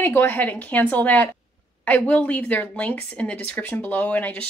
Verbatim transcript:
I'm going to go ahead and cancel that. I will leave their links in the description below, and I just